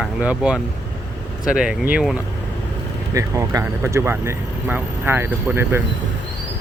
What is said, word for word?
กลางเรือบอลแสดงงิ้วเนาะในหอกลางในปัจจุบันนี้มาถ่ายทุกคนในเบิ่ง